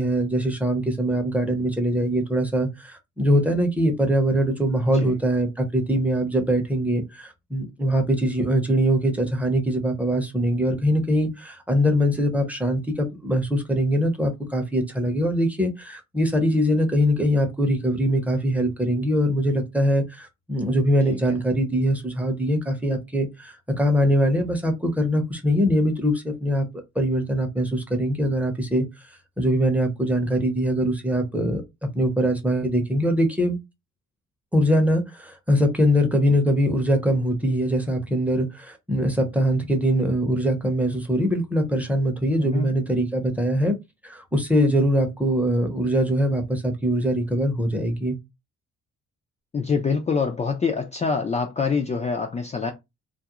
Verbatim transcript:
अ, जैसे शाम के समय आप गार्डन में चले जाइए, थोड़ा-सा जो होता है ना कि पर्यावरण जो माहौल जी। होता है, प्रकृति में आप जब बैठेंगे उम, वहाँ पे चिची अ, चिड़ियों के चहचहाने की जब आप आवाज़ सुनेंगे और कहीं न कहीं अंदर मन से जब आप शांति का महसूस करेंगे ना, तो आपको काफ़ी अच्छा लगेगा और देखिए, ये सारी चीज़ें ना कहीं न कहीं आपको रिकवरी में काफ़ी हेल्प करेंगी और मुझे लगता है उम, जो भी मैंने ठीक है। जानकारी दी है, सुझाव दिए, काफ़ी आपके अ, काम आने वाले हैं। बस आपको करना कुछ नहीं है, नियमित रूप से अपने आप परिवर्तन आप महसूस करेंगे अगर आप इसे जो भी मैंने आपको जानकारी दी है, अगर उसे आप अ, अपने ऊपर आज़मा के देखेंगे और देखिए ऊर्जा ना अ, सबके अंदर कभी न कभी ऊर्जा कम होती ही है, जैसा आपके अंदर उम, सप्ताहांत के दिन अ, ऊर्जा कम महसूस हो रही है, बिल्कुल आप परेशान मत होइए, हुँ, जो भी हुँ। मैंने तरीका बताया है, उससे ज़रूर आपको अ, ऊर्जा जो है वापस आपकी ऊर्जा रिकवर हो जाएगी। जी, बिल्कुल और बहुत ही अच्छा लाभकारी जो है आपने सलाह